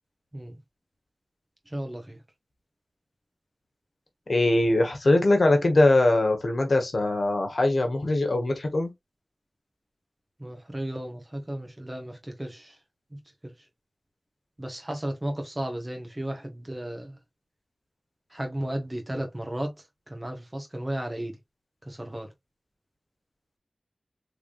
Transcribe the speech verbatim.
مم. ان شاء الله خير. إيه حصلت لك على كده في المدرسة حاجة محرجة أو مضحكة؟ محرجة ومضحكة، مش لا ما افتكرش ما افتكرش. بس حصلت موقف صعب، زي ان في واحد آه، حجمه قدي ثلاث مرات كان معانا في الفصل، كان واقع على ايدي كسرها لي.